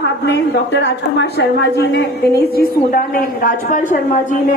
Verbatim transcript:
आपने डॉक्टर राजकुमार शर्मा जी ने, दिनेश जी सूडा ने, राजपाल शर्मा जी ने